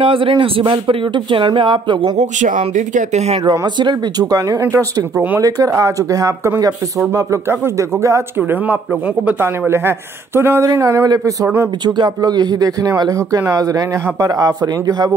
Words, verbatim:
नाज़रीन, Haseeba helper YouTube channel में आप लोगों को खुशामदीद कहते हैं। ड्रामा सीरियल बिच्छू का न्यू इंटरेस्टिंग प्रोमो लेकर आ चुके हैं। अपकमिंग एपिसोड में आप लोग क्या कुछ देखोगे आज की वीडियो हम आप लोगों को बताने वाले हैं। तो नाज़रीन, आने वाले एपिसोड में बिच्छू के आप लोग यही देखने वाले हो कि नाज़रीन यहाँ पर आफरीन जो है वो